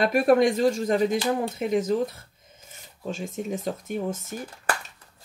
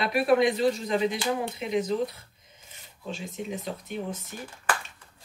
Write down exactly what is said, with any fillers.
Un peu comme les autres, je vous avais déjà montré les autres. Bon, je vais essayer de les sortir aussi.